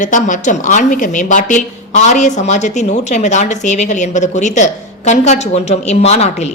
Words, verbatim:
மற்றும் ஆன்மீக மேம்பாட்டில் ஆரிய சமாஜத்தின் நூற்றி ஐம்பது ஆண்டு சேவைகள் என்பது குறித்து கண்காட்சி ஒன்றும் இம்மாநாட்டில்